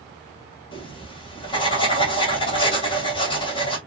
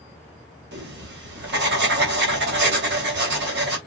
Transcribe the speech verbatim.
(no speech)